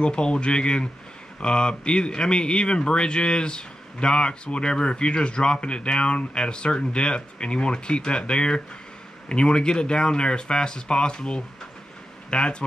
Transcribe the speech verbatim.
single pole jigging, uh, I mean even bridges, docks, whatever, if you're just dropping it down at a certain depth and you want to keep that there and you want to get it down there as fast as possible, that's what